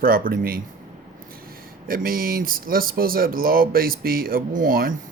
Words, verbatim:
property mean? It means, let's suppose that the log base be of one,